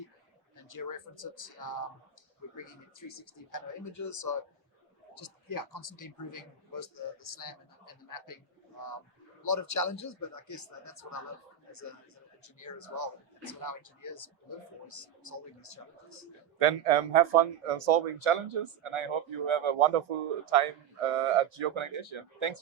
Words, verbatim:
and georeference it. Um, we're bringing in three sixty panel images, so just yeah, constantly improving both the, the SLAM and, and the mapping. Um, a lot of challenges, but I guess that, that's what I love as, a, as an engineer as well. That's what our engineers live for, is solving these challenges. Then um, have fun uh, solving challenges, and I hope you have a wonderful time uh, at GeoConnect Asia. Thanks.